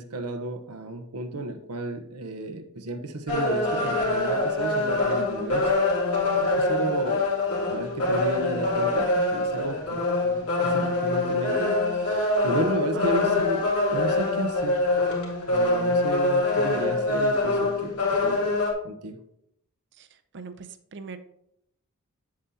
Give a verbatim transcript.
escalado a un punto en el cual, eh, pues, ya empieza a ser molesto porque ya empezamos a hablar de videojuegos, no solo prácticamente de internet, que es algo que es algo que no quería. Y bueno, la verdad es que no sé no sé qué hacer, eh, no sé qué debería hacer, es por eso que quería hablar contigo. Bueno, pues primero